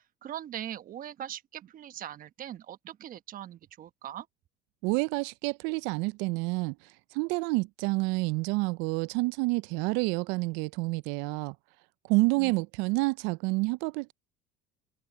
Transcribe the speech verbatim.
그런데 오해가 쉽게 풀리지 않을 땐 어떻게 대처하는 게 좋을까? 오해가 쉽게 풀리지 않을 때는 상대방 입장을 인정하고 천천히 대화를 이어가는 게 도움이 돼요. 공동의 음, 목표나 작은 협업을